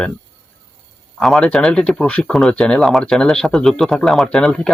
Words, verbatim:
আমার এই চ্যানেলটি একটি প্রশিক্ষণের চ্যানেল। আমার চ্যানেলের সাথে যুক্ত থাকলে আমার চ্যানেল থেকে